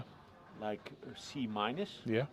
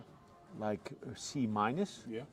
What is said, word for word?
like C minus. Yeah.